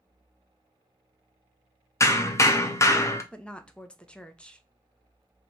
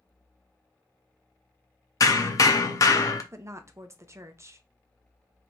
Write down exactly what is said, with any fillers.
but not towards the church.